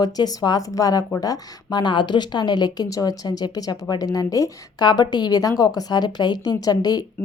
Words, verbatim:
వచ్చే శ్వాస ద్వారా కూడా మన అదృష్టాన్ని లెక్కించవచ్చు అని చెప్పి చెప్పబడిందండి. కాబట్టి ఈ విధంగా ఒకసారి ప్రయత్నించండి.